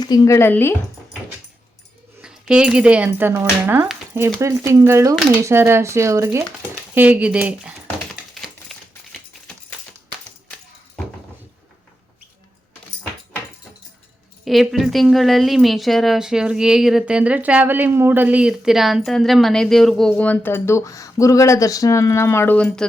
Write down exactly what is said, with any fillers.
ತಿಂಗಳಲ್ಲಿ ಹೇಗಿದೆ ಅಂತ ನೋಡೋಣ. ಏಪ್ರಿಲ್ ತಿಂಗಳು ಮೇಷರಾಶಿಯವರಿಗೆ ಹೇಗಿದೆ? ಏಪ್ರಿಲ್ ತಿಂಗಳಲ್ಲಿ ಮೇಷರಾಶಿಯವ್ರಿಗೆ ಹೇಗಿರುತ್ತೆ ಅಂದರೆ ಟ್ರಾವೆಲಿಂಗ್ ಮೂಡಲ್ಲಿ ಇರ್ತೀರಾ ಅಂತ ಅಂದರೆ ಮನೆ ದೇವ್ರಿಗೆ ಹೋಗುವಂಥದ್ದು, ಗುರುಗಳ ದರ್ಶನ ಮಾಡುವಂಥದ್ದು,